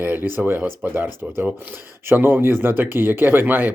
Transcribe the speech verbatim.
лісове господарство. То, шановні знатоки, яке ви маєте